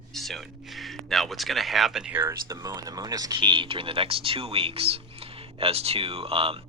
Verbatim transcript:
soon. Now what's going to happen here is the moon. The moon is key during the next two weeks as to um,